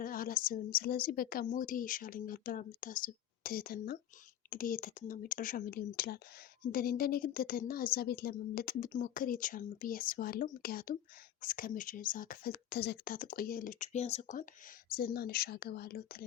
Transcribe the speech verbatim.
አላስብም። ስለዚህ በቃ ሞቴ ይሻለኛል ብላ የምታስብ ትህትና እንግዲህ የትህትና መጨረሻ ምን ሊሆን ይችላል? እንደኔ እንደኔ ግን ትህትና እዛ ቤት ለመምለጥ ብትሞክር የተሻለ ነው ብዬ አስባለሁ። ምክንያቱም እስከ መቼ እዛ ክፍል ተዘግታ ትቆያለች? ቢያንስ እንኳን ዝናን እሺ አገባለሁ